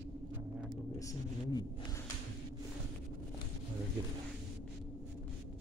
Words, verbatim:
I'll go get some room. I'll get it.